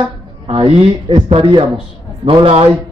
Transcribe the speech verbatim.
ahí estaríamos. No la hay.